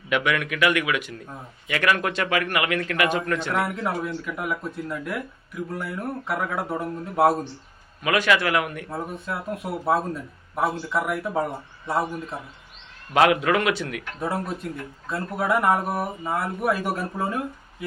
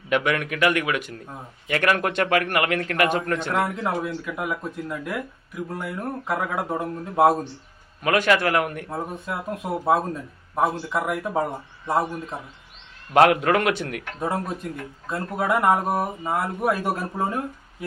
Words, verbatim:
డెబ్బై రెండు క్వింటాల్ దిగుబడి వచ్చింది. ఎకరానికి వచ్చేపాటికి నలభై ఎనిమిది క్వింటాల్ చొప్పున వచ్చింది. ఎకరానికి నలభై ఎనిమిది క్వింటాల్ లెక్క వచ్చిందండి. ట్రిపుల్ నైన్ కర్రగడ దొడ ఉంది, బాగుంది. మొలక శాతం ఎలా ఉంది? మొలక శాతం సో బాగుందండి, బాగుంది. కర్ర అయితే బాగా లాగుంది, కర్ర బాగా దృఢంగా వచ్చింది. దృఢంగా వచ్చింది. గనుపు కూడా నాలుగో నాలుగు ఐదో గనుపులోనే